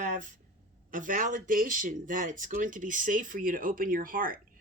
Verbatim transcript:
have a validation that it's going to be safe for you to open your heart.